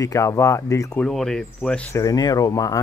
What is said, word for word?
va del colore, può essere nero ma